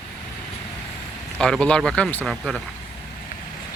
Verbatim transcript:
Arabalar bakar mısın altlara?